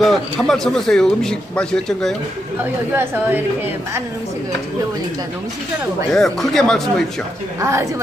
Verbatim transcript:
한 말씀 하세요. 음식 맛이 어쩐가요? 어, 여기 와서 이렇게 많은 음식을 지켜보니까 너무 신선하고 맛있어요. 예, 크게 말씀해 주십시오. 아, 정말.